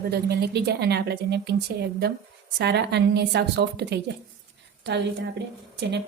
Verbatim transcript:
બધો જ મેલ નીકળી જાય અને આપણા જે નેપકિન છે એકદમ સારા અને સાવ સોફ્ટ થઈ જાય. તો આવી રીતે આપણે જે